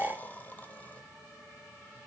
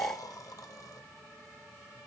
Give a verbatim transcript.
(no speech)